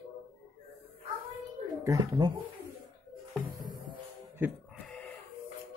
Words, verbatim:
Oke, penuh. Sip.